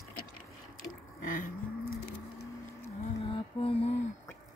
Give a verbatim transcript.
Apa mau?